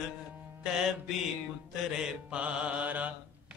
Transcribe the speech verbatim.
ਤੈ ਵੀ ਉਤਰੇ ਪਾਰਾ।